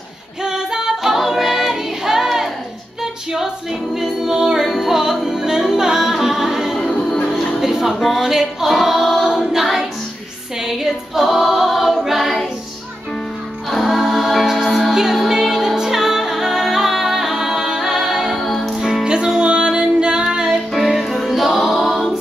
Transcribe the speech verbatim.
'Cause I've already heard that your sleep is more important than mine. But if I want it all night, you say it's alright. Just give me the time, 'cause I want